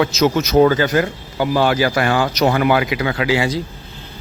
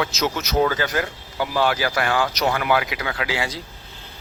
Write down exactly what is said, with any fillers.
बच्चों को छोड़ के फिर अब मैं आ गया था यहाँ चौहान मार्केट में खड़े हैं जी।